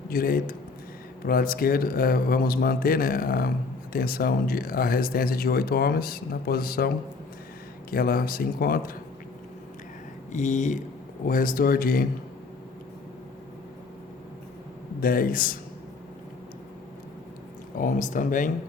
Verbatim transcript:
direito. Para o lado esquerdo, uh, vamos manter, né, a tensão, de, a resistência de oito ohms na posição que ela se encontra. E o resistor de dez ohms também.